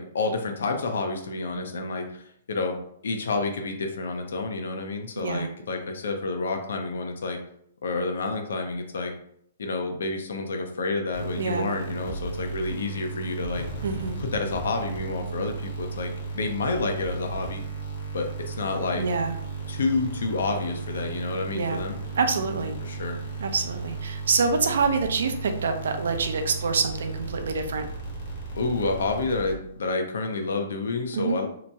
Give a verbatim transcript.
all different types of hobbies, to be honest, and, like, you know, each hobby could be different on its own, you know what I mean? So, Yeah. like like I said, for the rock climbing one, it's like or or the mountain climbing, it's like, you know, maybe someone's, like, afraid of that, but you Yeah. aren't, you know? So it's, like, really easier for you to, like, Mhm. put that as a hobby. Meanwhile, for other people, it's like they might like it as a hobby, but it's not, like, Yeah. too, too obvious for that, you know what I mean, for Yeah. them? Absolutely. For sure. Absolutely. So what's a hobby that you've picked up that led you to explore something completely different? Ooh, a hobby that I that I currently love doing, so Mhm. I